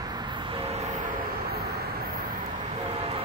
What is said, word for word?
(no speech)